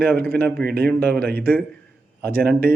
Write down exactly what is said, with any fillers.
അവർക്ക് പിന്നെ പിടിയുണ്ടാവില്ല. ഇത് അജനൻ ടി